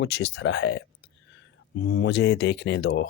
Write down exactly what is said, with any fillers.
कुछ इस तरह है। मुझे देखने दो।